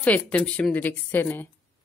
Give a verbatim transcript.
affettim şimdilik seni.